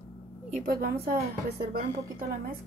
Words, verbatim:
Y pues vamos a reservar un poquito la mezcla.